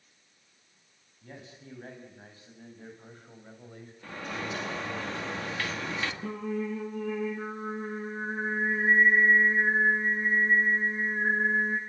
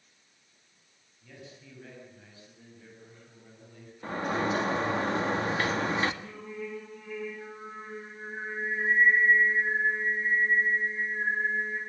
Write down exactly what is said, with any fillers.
Yes, he recognized them in their personal revelation.